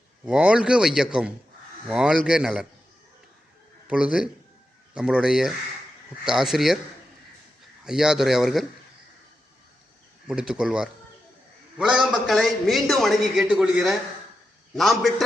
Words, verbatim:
வாழ்க வையகம், வாழ்க நலன். இப்பொழுது நம்மளுடைய ஆசிரியர் ஐயாதுரை அவர்கள் முடித்துக்கொள்வார். உலக மக்களை மீண்டும் வணங்கி கேட்டுக்கொள்கிறேன். நாம் பெற்ற